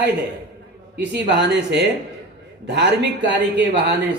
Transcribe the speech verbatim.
दे। इसी बहाने से धार्मिक कार्य के बहाने